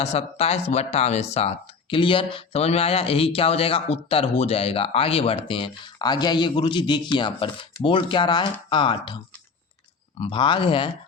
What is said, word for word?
सत्ताईस बट्टा में सात। क्लियर, समझ में आया? यही क्या हो जाएगा? उत्तर हो जाएगा। आगे बढ़ते हैं। आगे आइए गुरुजी, देखिए यहाँ पर बोल क्या रहा है? आठ भाग है